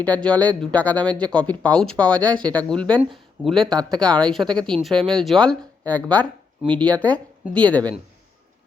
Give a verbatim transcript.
Litre জলে দু টাকা দামের যে কফির পাউচ পাওয়া যায় সেটা গুলবেন, গুলে তার থেকে আড়াইশো থেকে তিনশো এমএল জল একবার মিডিয়াতে দিয়ে দেবেন।